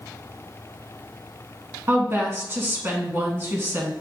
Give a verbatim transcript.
How best to spend one's